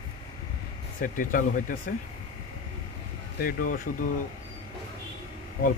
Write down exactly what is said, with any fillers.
সেটটি চালু হইতেছে। তো এটা শুধু